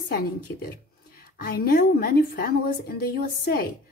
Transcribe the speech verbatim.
səninkidir. I know many families in the U S A.